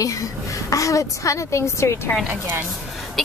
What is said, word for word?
I have a ton of things to return again.